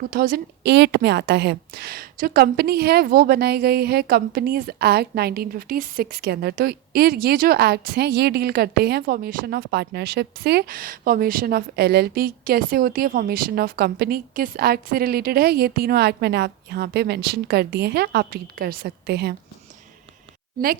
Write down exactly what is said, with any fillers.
Two thousand eight में आता है। जो कंपनी है वो बनाई गई है companies act nineteen fifty six के अंदर। तो ये जो एक्ट्स हैं ये डील करते हैं फॉर्मेशन ऑफ पार्टनरशिप से, फॉर्मेशन ऑफ एलएलपी कैसे होती है, फॉर्मेशन ऑफ कंपनी किस एक्ट से रिलेटेड है। ये तीनों एक्ट मैंने आप यहाँ पे मेंशन कर दिए हैं, आप रीड कर सकते हैं। नेक्स्ट